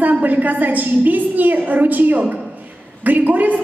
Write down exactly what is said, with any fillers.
Ансамбль казачьей песни «Ручеек». Григорьевск.